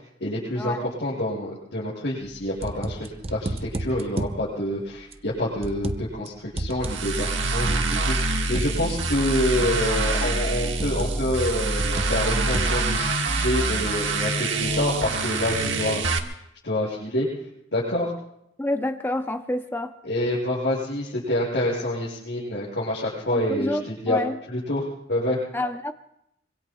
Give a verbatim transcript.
et les plus importants dans, de notre vie. S'il n'y a pas d'architecture, il n'y aura pas de, il n'y a pas de, de construction, ni de bâtiment. Et je pense que euh, on peut, on peut faire une bonne de la technique parce que là, je dois, je dois filer. D'accord? Ouais, d'accord, on fait ça. Et bah, vas-y, c'était intéressant, Yasmine, comme à chaque fois, et je Bonjour. te dis à Ouais. plus tôt. Bye bye. À bientôt.